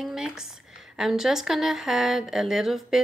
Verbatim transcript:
mix. I'm just gonna add a little bit